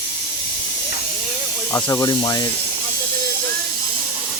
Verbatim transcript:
আশা করি মায়ের